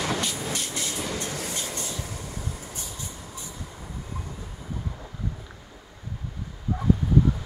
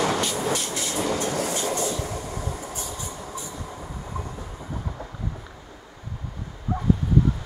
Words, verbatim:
(no speech)